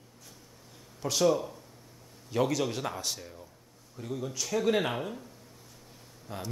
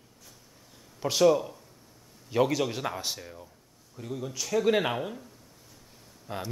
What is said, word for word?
벌써 여기저기서 나왔어요. 그리고 이건 최근에 나온